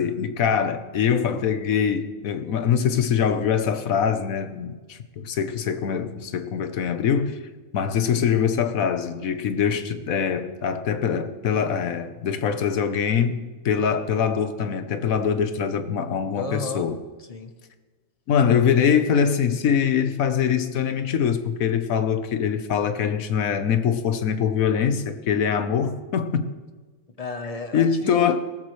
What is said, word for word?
E, cara, eu fa- peguei. Eu não sei se você já ouviu essa frase, né? Tipo, eu sei que você, come- você converteu em abril, mas não sei se você já ouviu essa frase, de que Deus, te- é, até pela, pela- é, Deus pode trazer alguém pela, pela dor também, até pela dor Deus traz uma, alguma Aham, pessoa. sim. Mano, eu virei e falei assim, se ele fazer isso, então ele é mentiroso, porque ele falou que ele fala que a gente não é nem por força nem por violência, que ele é amor. Ah, é, acho que Então